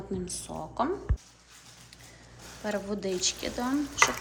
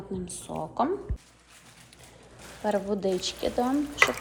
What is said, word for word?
соком. Тепер водички дам, щоб